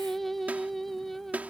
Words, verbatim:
(no speech)